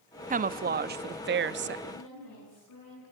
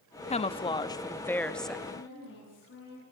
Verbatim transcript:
Camouflage for the fair set.